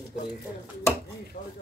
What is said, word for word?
करेगा।